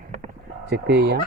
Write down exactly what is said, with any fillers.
Check ചെയ്യാം.